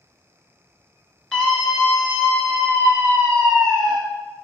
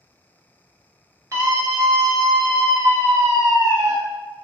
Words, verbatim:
(no speech)